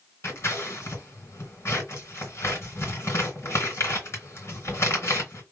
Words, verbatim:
(no speech)